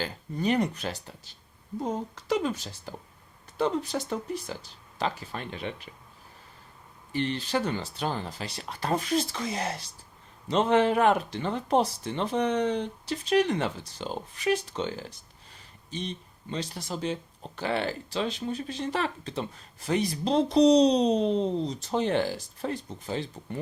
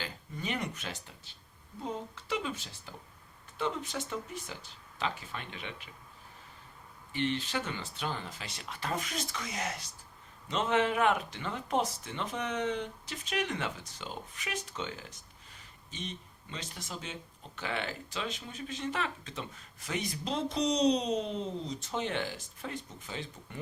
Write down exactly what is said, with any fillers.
nie mógł przestać. Bo kto by przestał? Kto by przestał pisać takie fajne rzeczy? I wszedłem na stronę na fejsie, a tam wszystko jest. Nowe żarty, nowe posty, nowe dziewczyny nawet są. Wszystko jest. I myślę sobie, okej, okay, coś musi być nie tak. I pytam, Facebooku, co jest? Facebook, Facebook,